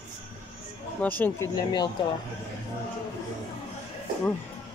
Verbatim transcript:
Машинки для мелкого.